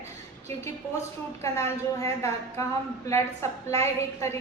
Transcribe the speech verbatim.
क्योंकि post root canal जो है दांत का हम ब्लड सप्लाई एक तरीके